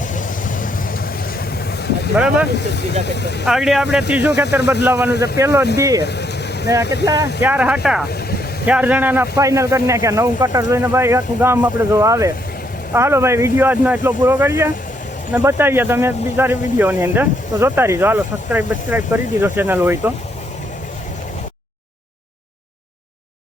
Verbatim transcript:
બરાબર. આગળ આપણે ત્રીજું ખેતર બદલાવવાનું છે. પહેલો જ દી ને કેટલા ચાર હાટા ચાર જણાના ફાઇનલ કરી નાખ્યા. નવું કટર જોઈને ભાઈ આખું ગામ આપણે જો આવે. હાલો ભાઈ વિડીયો આજનો એટલો પૂરો કરીએ ને બતાવીએ તમે બીજા વિડીયોની અંદર, તો જોતા રહીજો. હાલો સબસ્ક્રાઈબ બસ્ક્રાઈબ કરી દીધો ચેનલ હોય તો.